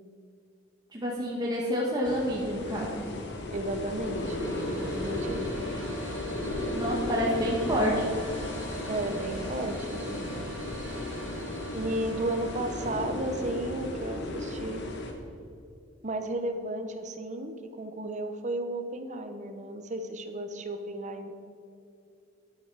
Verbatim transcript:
Tipo assim, envelheceu, saiu da mídia, no caso. Exatamente. Nossa, parece bem forte. É, bem forte. E do ano passado, assim, o que eu assisti mais relevante, assim, que concorreu foi o Oppenheimer, né? Não sei se você chegou a assistir Oppenheimer.